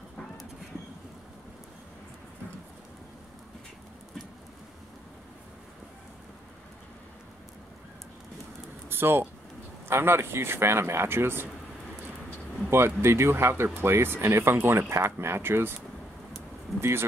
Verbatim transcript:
So, I'm not a huge fan of matches, but they do have their place, and if I'm going to pack matches, these are